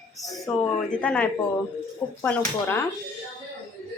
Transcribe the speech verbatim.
So இதுதான் நான் இப்போது குக் பண்ண போகிறேன்.